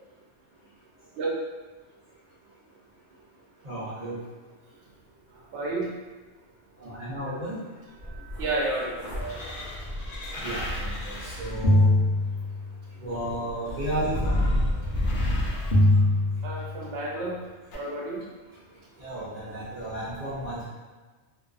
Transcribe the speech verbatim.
Hello, Uh, hello. how are you? Uh, am I audible? Yeah, yeah. Yeah. Okay. So uh, where are you from? I'm from Bangalore. What about you? Yeah, okay. Like uh, I'm from Madhya